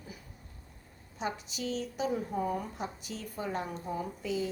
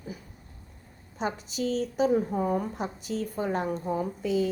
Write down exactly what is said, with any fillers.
ผักชีต้นหอมผักชีฝรั่งหอมเปรย์